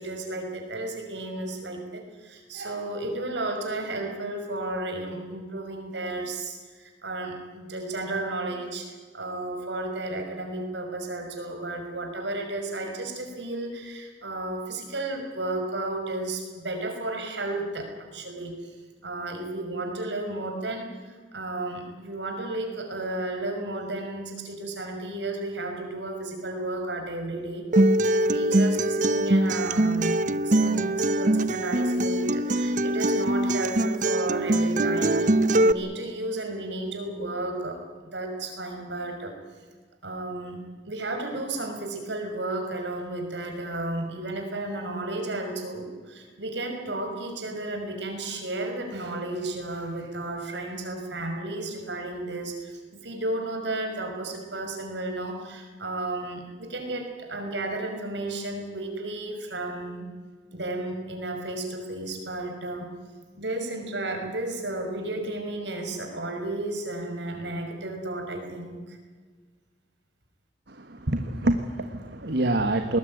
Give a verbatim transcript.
is like that, there is a game is like that. So it will also helpful for im- improving their s- um, the general knowledge uh, for their academic purpose also. But whatever it is, I just feel uh, physical workout is better for health actually. Uh, if you want to live more than um, if you want to like uh, live more than sixty to seventy years, we have to do a physical workout every day. If we just sitting and um, sit, single sit and isolate, it is not helpful for every time. We need to use and we need to work. That's fine, but um, we have to do some physical work along with that. Um, even if in the knowledge also, we can talk each other and we can share that knowledge uh, with our friends or families regarding this. If we don't know that, the opposite person will know. Um, we can get and gather information quickly from them in a face to face. But uh, this intra- this uh, video gaming is always a ne- negative thought, I think. Yeah, I